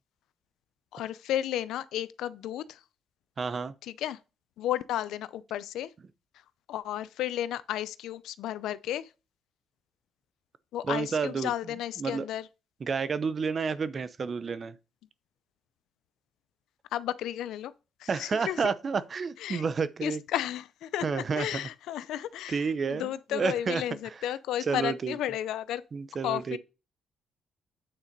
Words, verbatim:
और फिर लेना एक कप दूध, हाँ हाँ ठीक है, वो डाल देना ऊपर से, और फिर लेना आइस क्यूब्स भर भर के, वो कौन आइस सा क्यूब्स दूध? डाल देना इसके मतलब अंदर। गाय का दूध लेना है या फिर भैंस का दूध लेना है? आप बकरी का ले लो। बकरी। किसका? ठीक है, दूध तो कोई भी ले सकते हो, कोई चलो फर्क नहीं ठीक है, पड़ेगा अगर चलो कॉफी ठीक